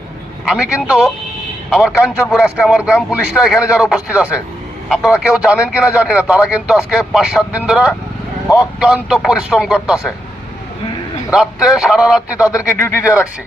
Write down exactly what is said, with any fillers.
আমি কিন্তু আমার কাঞ্চনপুর আজকে আমার গ্রাম পুলিশরা এখানে যারা উপস্থিত আছে, আপনারা কেউ জানেন কিনা জানি না, তারা কিন্তু আজকে পাঁচ সাত দিন ধরে অক্লান্ত পরিশ্রম করতেছে। রাত্রে সারা রাত্রি তাদেরকে ডিউটি দিয়ে রাখছি।